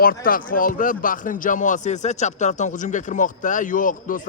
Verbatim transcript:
Ortda qoldi. Bahrin jamoasi esa chap tarafdan hujumga kirmoqda. Yo'q, do'stlar.